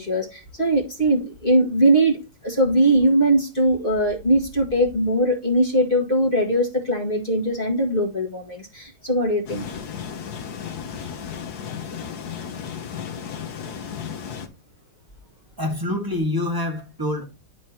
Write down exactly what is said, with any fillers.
issues. So you see, if we need so we humans to uh, needs to take more initiative to reduce the climate changes and the global warmings. So what do you think? Absolutely, you have told